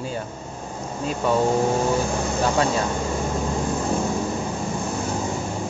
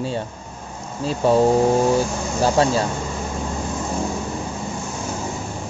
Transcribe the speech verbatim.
Ini ya, ini paut delapan ya.